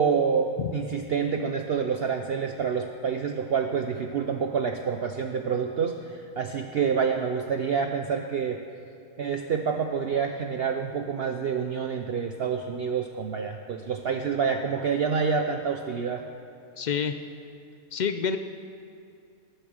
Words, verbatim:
insistente con esto de los aranceles para los países, lo cual pues dificulta un poco la exportación de productos. Así que vaya, me gustaría pensar que este Papa podría generar un poco más de unión entre Estados Unidos con vaya, pues los países, vaya, como que ya no haya tanta hostilidad. Sí, sí, ver